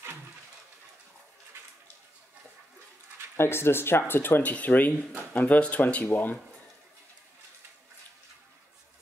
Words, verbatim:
Exodus chapter twenty-three and verse twenty-one.